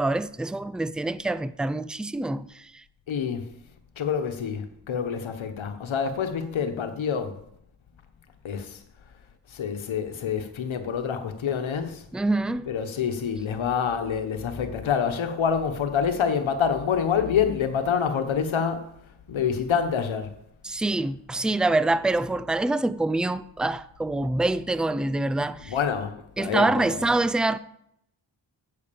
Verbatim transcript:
trabajadores, eso les tiene que afectar muchísimo. Y yo creo que sí, creo que les afecta. O sea, después, viste, el partido es se, se, se define por otras cuestiones, Ujú. pero sí, sí, les va, le- les afecta. Claro, ayer jugaron con Fortaleza y empataron. Bueno, igual bien, le empataron a Fortaleza de visitante ayer. Sí, sí, la verdad, pero Fortaleza se comió ah, como veinte goles, de verdad. Bueno, está Estaba bien. rezado ese arco.